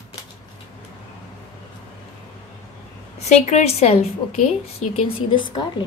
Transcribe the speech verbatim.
Sacred Self. Okay, so you can see the scarlet.